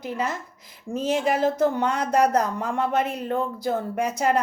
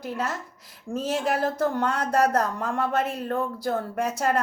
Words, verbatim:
টিনা নিয়ে গেল তো মা দাদা মামাবাড়ির লোকজন বেচারা